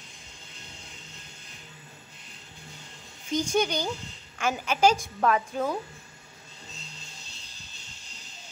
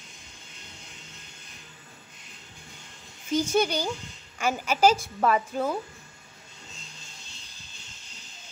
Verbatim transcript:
featuring an attached bathroom,